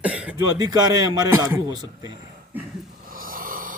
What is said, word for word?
जो अधिकार है हमारे लागू हो सकते हैं।